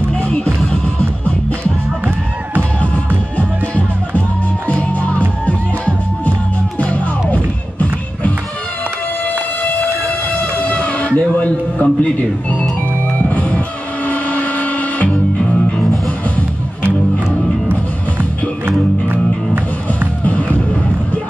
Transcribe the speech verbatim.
Level completed.